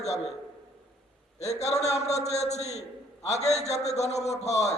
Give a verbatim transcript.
যাবে। এই কারণে আমরা চেয়েছি আগেই যাতে গণভোট হয়।